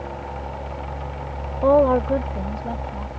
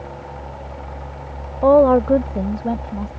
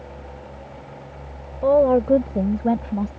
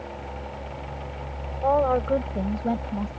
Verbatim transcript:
All our good things went from us